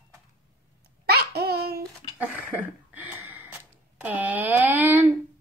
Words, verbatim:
button. And